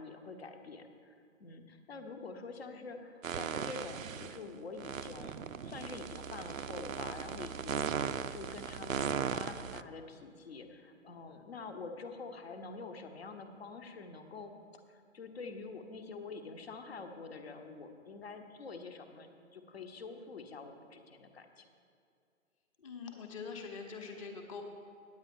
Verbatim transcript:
也会改变。嗯，那如果说像是像我这种，就是我已经算是已经半后了吧，然后已经就跟他们发了很大的脾气，嗯，那我之后还能有什么样的方式能够，就是对于我那些我已经伤害过的人，我应该做一些什么，就可以修复一下我们之间的感情？嗯，我觉得首先就是这个沟